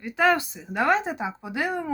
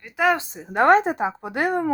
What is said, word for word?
Вітаю всіх! Давайте так подивимося.